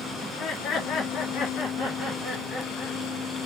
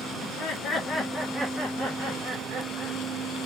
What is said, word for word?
(no speech)